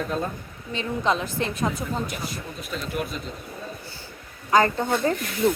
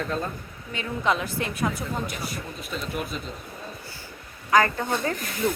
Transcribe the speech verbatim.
Colour maroon colour same সাতশো পঞ্চাশ সাতশো পঞ্চাশ টাকা জর্জেটের। আর একটা হবে ব্লু